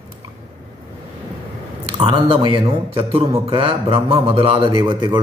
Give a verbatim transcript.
ಆನಂದಮಯನು, ಚತುರ್ಮುಖ, ಬ್ರಹ್ಮ ಮೊದಲಾದ ದೇವತೆಗಳು